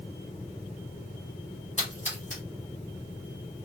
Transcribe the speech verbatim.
(no speech)